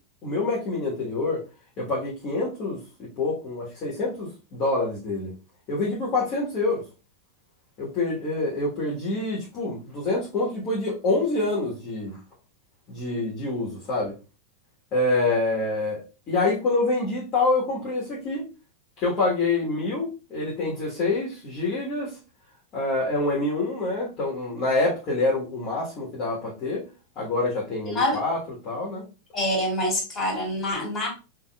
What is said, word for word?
O meu Mac Mini anterior, eu paguei quinhentos e pouco, acho que seiscentos dólares dele. Eu vendi por quatrocentos euros. Eu perdi, eu perdi tipo, duzentos contos depois de onze anos de, de, de uso, sabe? É, e aí quando eu vendi e tal, eu comprei esse aqui, que eu paguei mil, ele tem dezesseis gigas, é um M um, né? Então, na época ele era o máximo que dava para ter, agora já tem M quatro e tal, né? É mais cara na, na